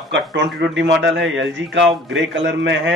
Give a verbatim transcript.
आपका twenty twenty model है, LG का, ग्रे कलर में है।